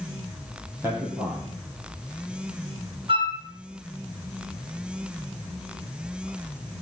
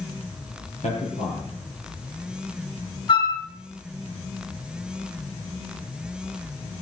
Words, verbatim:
Chapter five.